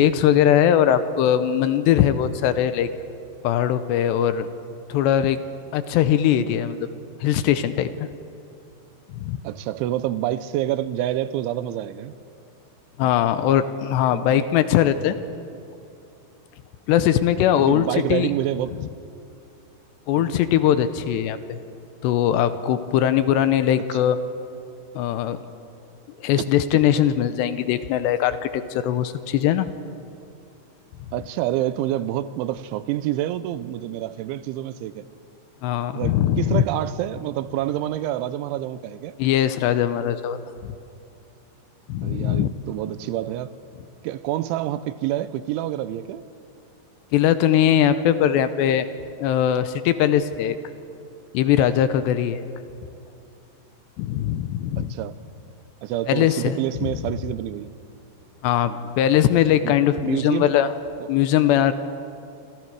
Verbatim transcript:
Lakes वगैरह है और आप मंदिर है बहुत सारे लाइक पहाड़ों पे, और थोड़ा लाइक अच्छा हिली एरिया है, मतलब हिल स्टेशन टाइप है। अच्छा, फिर मतलब बाइक से अगर जाया जाए तो ज़्यादा मज़ा आएगा। हाँ, और हाँ बाइक में अच्छा रहता है। प्लस इसमें क्या ओल्ड बाइक सिटी राइडिंग मुझे बहुत। ओल्ड सिटी बहुत अच्छी है यहाँ पे, तो आपको पुरानी पुरानी लाइक ऐसे डेस्टिनेशंस मिल जाएंगी देखने लायक, आर्किटेक्चर और वो सब चीज़ें ना। अच्छा, अरे ये तो मुझे बहुत मतलब शौकीन चीज़ है वो, तो मुझे मेरा फेवरेट चीज़ों में से एक है। हाँ, Like, किस तरह का आर्ट्स है, मतलब पुराने ज़माने का राजा महाराजाओं का है क्या? यस, राजा महाराजा वाला। अरे यार ये तो बहुत अच्छी बात है यार। क्या कौन सा वहाँ पे किला है, कोई किला वगैरह भी है क्या? किला तो नहीं है यहाँ पे, पर यहाँ पे सिटी पैलेस है एक, ये भी राजा का घर ही है एक। अच्छा अच्छा, तो पैलेस सिटी है। पैलेस में सारी चीज़ें बनी हुई है। हाँ, पैलेस में like kind of museum museum. वाला म्यूजियम बना